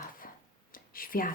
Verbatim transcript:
Świat